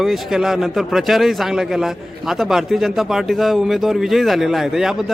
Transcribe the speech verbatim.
प्रवेश केला, नंतर प्रचारही चांगला केला. आता भारतीय जनता पार्टीचा उमेदवार विजयी झालेला आहे. तर याबद्दल